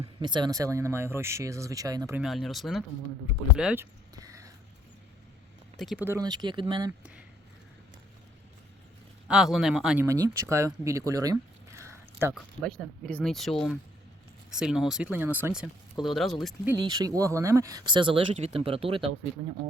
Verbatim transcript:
Місцеве населення не має грошей зазвичай на преміальні рослини, тому вони дуже полюбляють такі подаруночки, як від мене. Аглонема анімані. Чекаю білі кольори. Так, бачите різницю сильного освітлення на сонці, коли одразу лист біліший. У аглонеми все залежить від температури та освітлення.